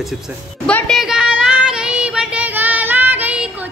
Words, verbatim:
Chips है। Birthday girl आ गई, birthday girl आ गई, कुछ